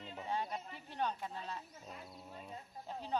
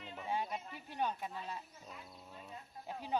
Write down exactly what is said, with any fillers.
กับพี่พี่น้องกันนั่นแหละแต่พี่น้อง